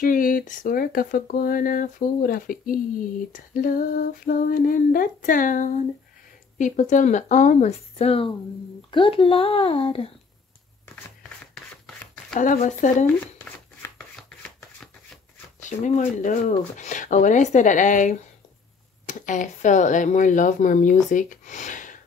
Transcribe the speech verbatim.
streets, work I for go and food I for eat, love flowing in the town. People tell me how my sound, good Lord. All of a sudden, show me more love. Oh, when I said that I I felt like more love, more music,